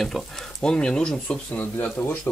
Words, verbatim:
Он мне нужен, собственно, для того, чтобы